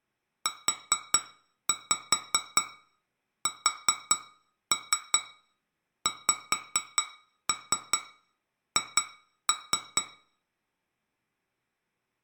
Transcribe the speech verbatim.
(no speech)